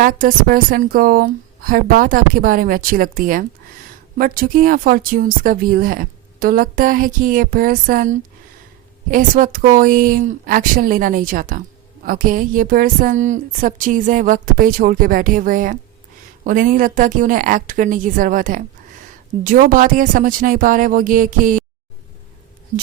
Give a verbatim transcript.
दस पर्सन को हर बात आपके बारे में अच्छी लगती है, बट चूंकि यहाँ फॉर्च्यून्स का व्हील है तो लगता है कि ये पर्सन इस वक्त कोई एक्शन लेना नहीं चाहता। Okay okay? ये पर्सन सब चीज़ें वक्त पे छोड़ के बैठे हुए हैं, उन्हें नहीं लगता कि उन्हें एक्ट करने की ज़रूरत है। जो बात ये समझ नहीं पा रहे वो ये कि